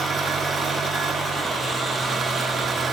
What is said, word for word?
(no speech)